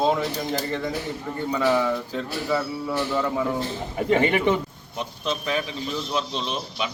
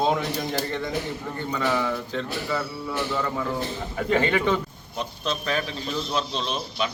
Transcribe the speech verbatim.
పవన్ విజయం జరిగేదనేది ఇప్పటికీ మన చరిత్రకారుల ద్వారా మనం అది హైలైట్ అవుతుంది. కొత్తపేట నియోజకవర్గంలో